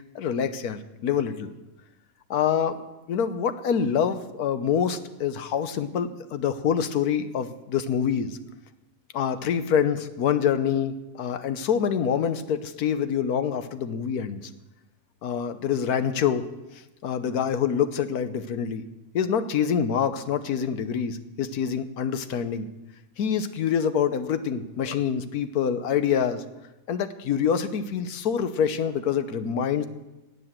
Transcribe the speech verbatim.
Relax, yeah, live a little. Uh, you know what I love uh, most is how simple uh, the whole story of this movie is. Uh, three friends, one journey, uh, and so many moments that stay with you long after the movie ends. Uh, there is Rancho, uh, the guy who looks at life differently. He's not chasing marks, not chasing degrees, he's chasing understanding. He is curious about everything, machines, people, ideas, and that curiosity feels so refreshing because it reminds